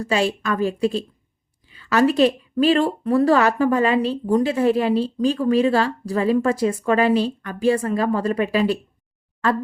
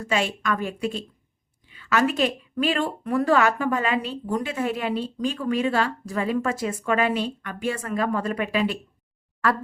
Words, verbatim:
అవుతాయి ఆ వ్యక్తికి. అందుకే మీరు ముందు ఆత్మబలాన్ని, గుండె ధైర్యాన్ని మీకు మీరుగా జ్వలింప చేసుకోవడాన్ని అభ్యాసంగా మొదలుపెట్టండి.